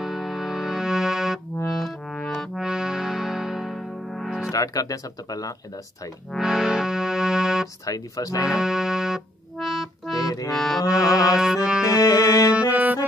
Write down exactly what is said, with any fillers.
Start करते हैं। सब तो पहला ਇਹਦਾ ਸਥਾਈ ਸਥਾਈ ਦੀ ਫਸਟ ਲਾਈਨ ਹੈ तेरे वास्ते